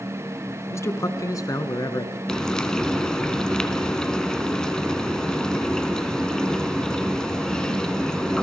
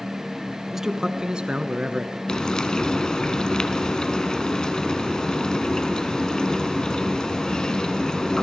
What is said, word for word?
Mister Pumpkin is found wherever.